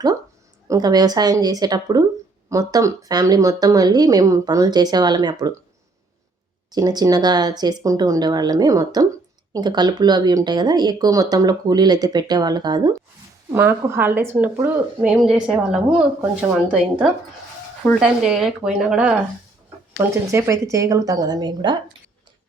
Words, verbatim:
అప్పట్లో ఇంకా వ్యవసాయం చేసేటప్పుడు మొత్తం ఫ్యామిలీ మొత్తం వెళ్ళి మేము పనులు చేసేవాళ్ళమే. అప్పుడు చిన్న చిన్నగా చేసుకుంటూ ఉండేవాళ్ళమే మొత్తం. ఇంకా కలుపులు అవి ఉంటాయి కదా, ఎక్కువ మొత్తంలో కూలీలు అయితే పెట్టేవాళ్ళు కాదు. మాకు హాలిడేస్ ఉన్నప్పుడు మేము చేసేవాళ్ళము కొంచెం అంతో ఇంతో. ఫుల్ టైం చేయలేకపోయినా కూడా కొంచెం సేపు అయితే చేయగలుగుతాం కదా మేము కూడా.